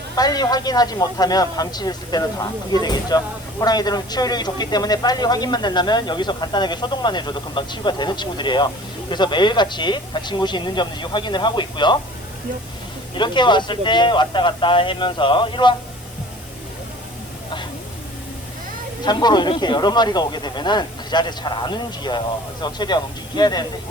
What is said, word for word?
빨리 확인하지 못하면 방치했을 때는 더 아프게 되겠죠. 호랑이들은 치유력이 좋기 때문에 빨리 확인만 된다면 여기서 간단하게 소독만 해줘도 금방 치유가 되는 친구들이에요. 그래서 매일같이 다친 곳이 있는지 없는지 확인을 하고 있고요. 이렇게 왔을 때 왔다 갔다 하면서 이리 와. 참고로 이렇게 여러 마리가 오게 되면은 그 자리에서 잘 안 움직여요. 그래서 최대한 움직여야 되는데